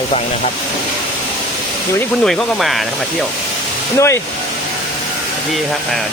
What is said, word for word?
ฟังนะครับวันนี้คุณหนุ่ยเขาก็มานะครับมาเที่ยวคุณหนุ่ยสวัสดีครับอ่า